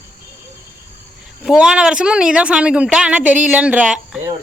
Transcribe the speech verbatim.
போன வருஷமும் நீ தான் சாமி கும்பிட்ட, ஆனால் தெரியலன்ற.